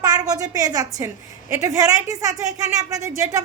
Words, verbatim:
পার গজে পেয়ে যাচ্ছেন। এটা ভ্যারাইটিস আছে এখানে, আপনাদের যেটা